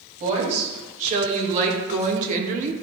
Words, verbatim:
Boys, shall you like going to Enderley?